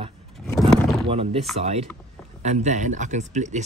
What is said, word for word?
one on this side, and then I can split this